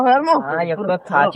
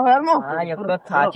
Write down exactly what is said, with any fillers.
હા એક તો થાચી